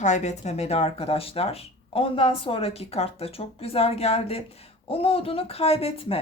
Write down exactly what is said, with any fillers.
kaybetmemeli arkadaşlar. Ondan sonraki kart da çok güzel geldi. Umudunu kaybetme.